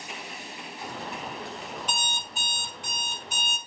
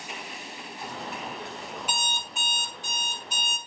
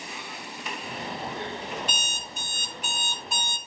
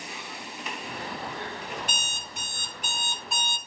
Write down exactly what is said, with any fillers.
(no speech)